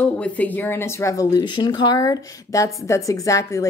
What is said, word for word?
With the Uranus Revolution card, that's that's exactly like